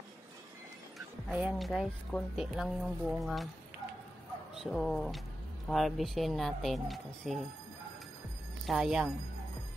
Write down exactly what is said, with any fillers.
Ayan guys, konti lang yung bunga. So, harvestin natin kasi sayang.